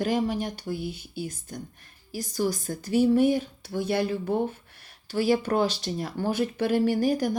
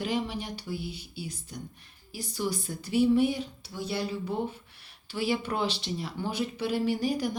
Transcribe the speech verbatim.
підтримання Твоїх істин. Ісусе, Твій мир, Твоя любов, Твоє прощення можуть перемінити